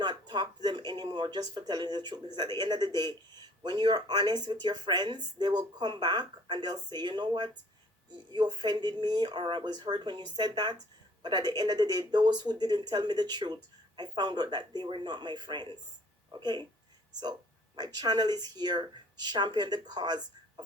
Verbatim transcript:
not talk to them anymore just for telling the truth. Because at the end of the day, when you're honest with your friends, they will come back and they'll say, you know what, you offended me, or I was hurt when you said that. But at the end of the day, those who didn't tell me the truth, I found out that they were not my friends. Okay? So my channel is here, champion the cause of